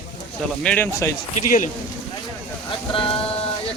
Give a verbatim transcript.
चला medium size किती गेले? अकरा